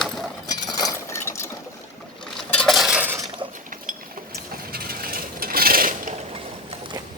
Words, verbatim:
(no speech)